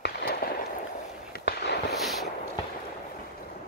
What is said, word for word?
(no speech)